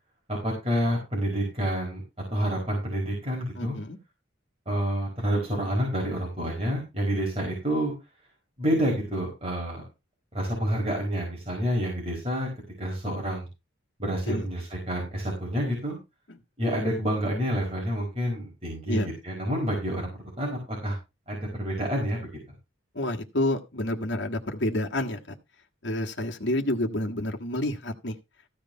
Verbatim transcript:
Apakah pendidikan atau harapan pendidikan gitu, Mhm. eee, terhadap seorang anak dari orang tuanya yang di desa itu beda gitu, eee, rasa penghargaannya. Misalnya yang di desa ketika seseorang berhasil Iya. menyelesaikan S satunya gitu, ya ada kebanggaannya levelnya mungkin tinggi Iya. gitu ya. Namun bagi orang perkotaan apakah ada perbedaan ya begitu? Wah, itu benar-benar ada perbedaan ya, Kak. Eee, saya sendiri juga benar-benar melihat nih